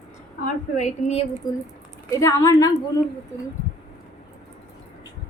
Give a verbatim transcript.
আমার ফেভারিট মেয়ে পুতুল, এটা আমার নাম বনুর পুতুল।